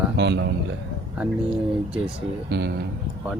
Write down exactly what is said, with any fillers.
అవునవునులే అన్నీ చేసి